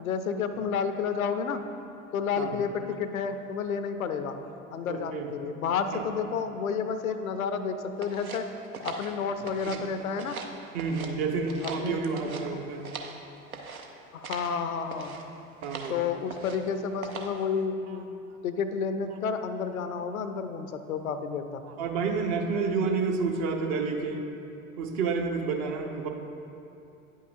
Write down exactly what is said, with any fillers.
जैसे कि अब तुम लाल किला जाओगे ना तो लाल किले पर टिकट है, तुम्हें लेना ही पड़ेगा अंदर जाने के लिए। बाहर से तो देखो वही है, बस एक नज़ारा देख सकते हो, जैसे अपने नोट्स वगैरह तो रहता है ना, जैसे हाँ हाँ तो उस तरीके से बस तुम्हें वही टिकट लेने कर अंदर जाना होगा, अंदर घूम सकते हो काफ़ी देर तक। और भाई मैं नेशनल जू आने का सोच रहा था दिल्ली की, उसके बारे में कुछ बताना।